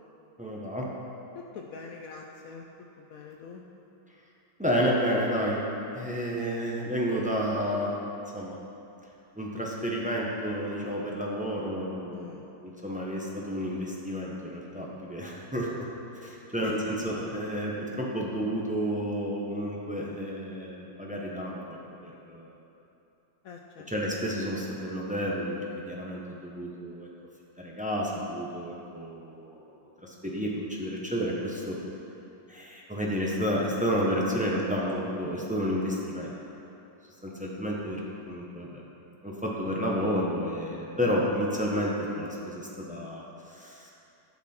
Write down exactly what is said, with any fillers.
Come va? Tutto bene, grazie. Tutto bene, tu? Bene, bene dai. Ehm, vengo da insomma, un trasferimento diciamo per lavoro, insomma che è stato un investimento in realtà più che cioè nel senso, ehm, purtroppo ho dovuto comunque, ehm, pagare tanto ecco per Eh cioè le certo. spese sono state notevoli perché chiaramente ho dovuto, ecco, affittare casa, ho dovuto ecco trasferirmi, eccetera, eccetera e questo, eh, come dire, è stata è stata un'operazione in realtà molto è stato un investimento, sostanzialmente perché comunque vabbè, l'ho fatto per lavoro, ehm, però inizialmente ecco la spesa è stata